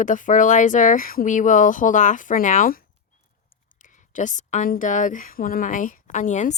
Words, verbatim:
With the fertilizer, we will hold off for now. Just undug one of my onions.